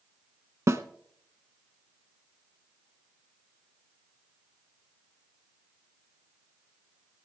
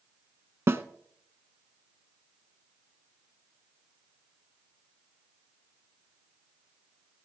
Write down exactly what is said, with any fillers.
(no speech)